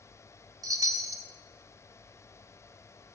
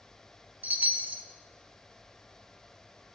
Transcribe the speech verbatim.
(no speech)